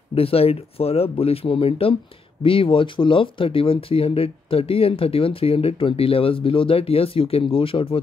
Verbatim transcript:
decide for a bullish momentum. Be watchful of thirty-one three thirty and thirty-one three twenty levels. Below that, yes, you can go short for